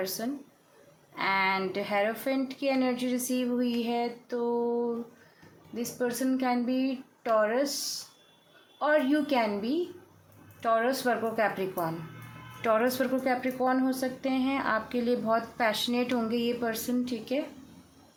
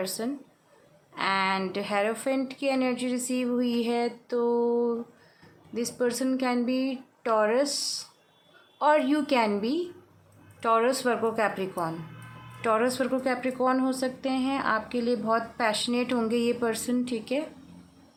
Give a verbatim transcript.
Person and hierophant की energy receive हुई है, तो this person can be taurus और you can be taurus, Virgo, Capricorn. Taurus, Virgo, Capricorn हो सकते हैं, आपके लिए बहुत पैशनेट होंगे ये पर्सन, ठीक है।